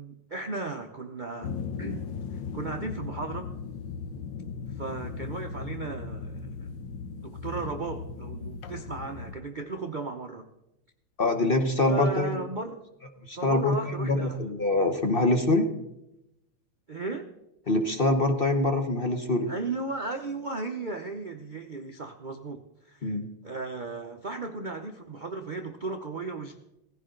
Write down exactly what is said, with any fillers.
إحنا كنا كنا قاعدين في محاضرة، فكان واقف علينا دكتورة رباب، لو بتسمع عنها، كانت جات لكم الجامعة مرة. اه دي اللي هي بتشتغل بارت تايم فمرة بتشتغل فمرة بارت واحدة تايم بره في واحنا ال- في المحل السوري، إيه؟ اللي بتشتغل بارت تايم بره في المحل السوري. أيوه أيوه، هي هي دي هي دي صح، مظبوط. مم. آه فإحنا كنا قاعدين في المحاضرة، فهي دكتورة قوية